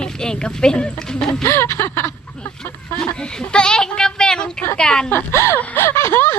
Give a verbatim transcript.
เองก็เป็นตัวเองก็เป็นคือกัน